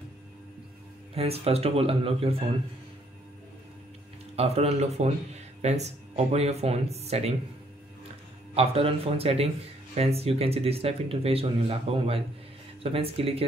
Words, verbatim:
Hence, first of all, unlock your phone. After unlock phone, friends, open your phone setting. After on phone setting, friends, you can see this type interface on your laptop mobile. So friends, click here.